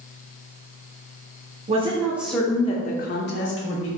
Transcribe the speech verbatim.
Was it not certain that the contest would be